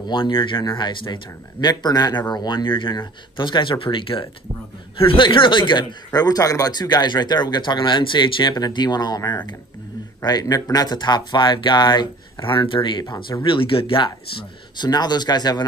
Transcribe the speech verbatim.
won your junior high state right. tournament. Mick Burnett never won your junior. Those guys are pretty good. Real good. They're like really good. Right? We're talking about two guys right there. We're talking about N C A A champ and a D one All-American. Mm-hmm. Right? Mick Burnett's a top five guy right. at one hundred thirty-eight pounds. They're really good guys. Right. So now those guys have an